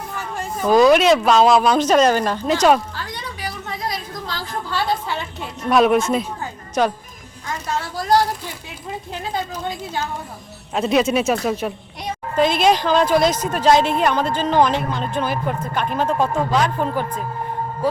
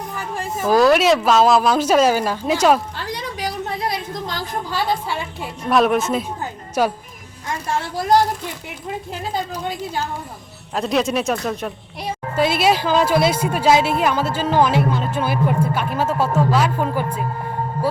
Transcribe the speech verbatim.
ওরে বাবা মাংস ছাড়া যাবে না, নে চল। আমি জানো বেগুন ভাজা খাই, শুধু মাংস ভাত আর সালাদ খেয়ে ভালো করিস, নে চল। আর দাদা বললো আগে পেট ভরে খেয়ে নে, তারপর ওখানে গিয়ে যা খাবো। আচ্ছা ঠিক আছে, নে চল চল চল। তো এদিকে আমরা চলে এসেছি, তো যাই দেখি আমাদের জন্য অনেক মানুষজন ওয়েট করছে। কাকিমা তো কতবার ফোন করছে।